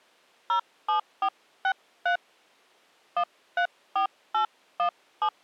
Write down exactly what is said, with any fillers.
(no speech)